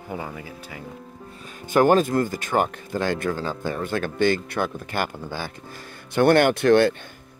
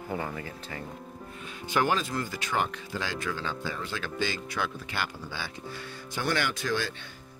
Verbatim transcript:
hold on, I get tangled. So I wanted to move the truck that I had driven up there. It was like a big truck with a cap on the back. So I went out to it,